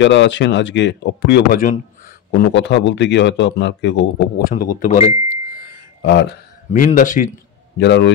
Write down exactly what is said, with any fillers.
যারা আছেন আজকে অপ্রিয় ভাজন, কোনো কথা বলতে গিয়ে হয়তো আপনার কেউ অপছন্দ করতে পারে। আর মীন রাশি যারা রয়েছে